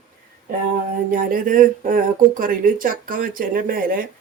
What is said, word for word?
ഞാനത് കുക്കറിൽ ചക്ക വെച്ചതിൻ്റെ മേലെ